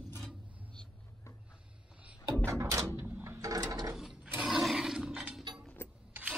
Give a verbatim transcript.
(no speech)